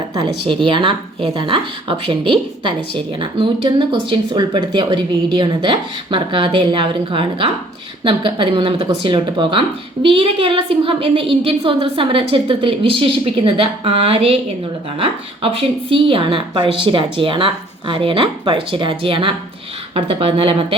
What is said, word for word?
തലശ്ശേരിയാണ്. ഏതാണ്? Option D തലശ്ശേരിയാണ്. നൂറ്റൊന്ന് questions ഉൾപ്പെടുത്തിയ ഒരു വീഡിയോ ആണിത്. മറക്കാതെ എല്ലാവരും കാണുക. നമുക്ക് പതിമൂന്നാമത്തെ ക്വസ്റ്റ്യനിലോട്ട് പോകാം. വീരകേരള സിംഹം എന്ന് ഇന്ത്യൻ സ്വാതന്ത്ര്യ സമര ചരിത്രത്തിൽ വിശേഷിപ്പിക്കുന്നത് ആരെ എന്നുള്ളതാണ്. ഓപ്ഷൻ സി ആണ് പഴശ്ശിരാജയാണ്. ആരെയാണ്? പഴശ്ശിരാജയാണ്. അടുത്ത പതിനാലാമത്തെ